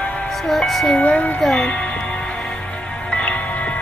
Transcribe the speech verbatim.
So let's see, where are we going?